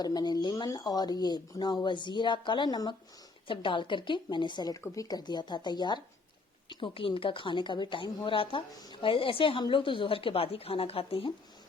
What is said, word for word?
और मैंने लेमन और ये भुना हुआ जीरा, काला नमक सब डाल करके मैंने सैलेड को भी कर दिया था तैयार, क्योंकि इनका खाने का भी टाइम हो रहा था। ऐसे हम लोग तो जोहर के बाद ही खाना खाते हैं,